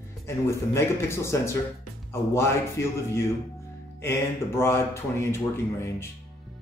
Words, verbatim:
And with the megapixel sensor, a wide field of view, and the broad twenty inch working range,